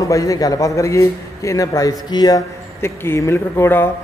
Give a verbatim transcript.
ਬਾਈ ਜੀ ਗੱਲਬਾਤ ਕਰੀਏ ਕਿ ਇਹਨਾਂ ਪ੍ਰਾਈਸ ਕੀ ਆ ਤੇ ਕੀ ਮਿਲਕ ਰਿਕਾਰਡ ਆ